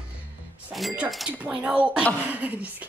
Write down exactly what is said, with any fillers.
Cybertruck two point oh. Oh. Just kidding.